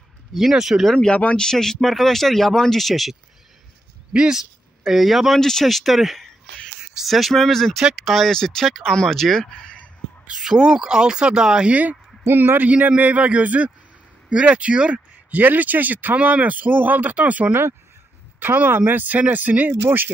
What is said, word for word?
Yine söylüyorum, yabancı çeşit mi arkadaşlar? Yabancı çeşit. Biz e, yabancı çeşitleri seçmemizin tek gayesi, tek amacı, soğuk alsa dahi bunlar yine meyve gözü üretiyor. Yerli çeşit tamamen soğuk aldıktan sonra tamamen senesini boş